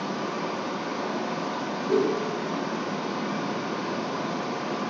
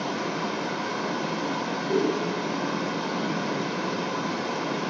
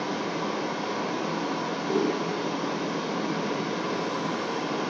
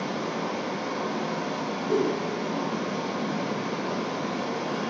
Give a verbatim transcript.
(no speech)